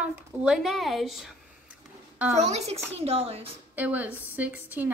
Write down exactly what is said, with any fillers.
Laneige. Um, For only sixteen dollars. It was sixteen